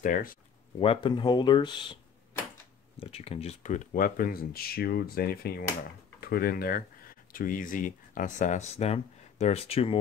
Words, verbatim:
stairs. Weapon holders that you can just put weapons and shields, anything you want to put in there to easy access them. There's two more